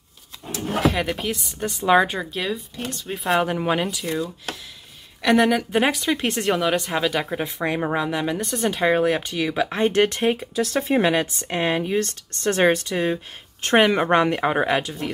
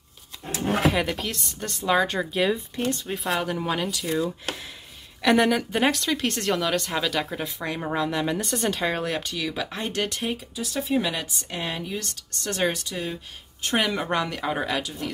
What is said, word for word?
Okay, the piece, this larger give piece, we filed in one and two. And then the next three pieces you'll notice have a decorative frame around them, and this is entirely up to you, but I did take just a few minutes and used scissors to trim around the outer edge of these.